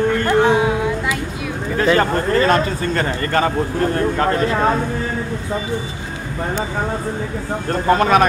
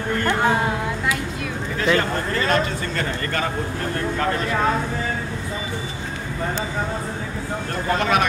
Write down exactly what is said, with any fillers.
Thank you. Nachan singer है, ये गाना भोजपुरी में गा के पहला गाना से लेके सब कॉमन गाना